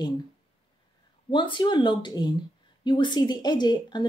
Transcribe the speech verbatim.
in. Once you are logged in, you will see the edit and the